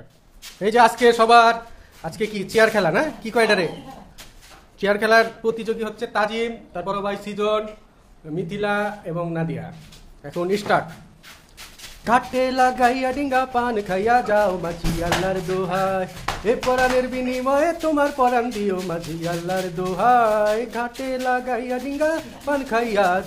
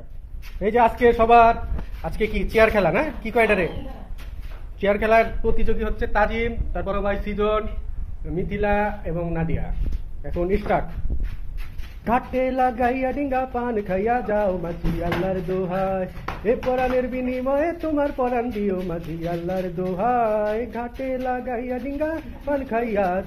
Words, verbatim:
এই যে আজকে সবার আজকে কি চেয়ার খেলা না কি কয়টা রে চেয়ার খেলার প্রতিযোগী হচ্ছে তাজিম তারপরে ভাই সিজন মিথিলা এবং নাদিয়া এখন স্টার্ট ঘাটে লাগাইয়া ডিঙ্গা পান খাইয়া যাও মাঝি আল্লাহর দোহাই এ পরাণের বিনিময়ে তোমার পরাণ দিও মাঝি আল্লাহর দোহাই ঘাটে লাগাইয়া ডিঙ্গা পান খাইয়া